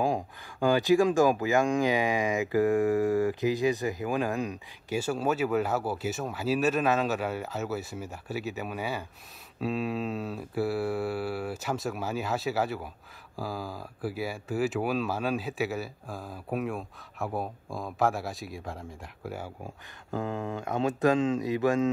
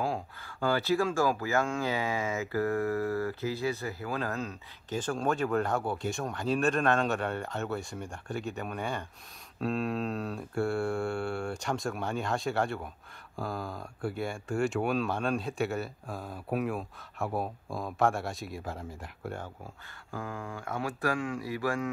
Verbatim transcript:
어, 지금도 부양의 그 케이씨에스 회원은 계속 모집을 하고 계속 많이 늘어나는 것을 알고 있습니다. 그렇기 때문에 음, 그 참석 많이 하셔가지고 어, 그게 더 좋은 많은 혜택을 어, 공유하고 어, 받아가시기 바랍니다. 그래하고 어, 아무튼 이번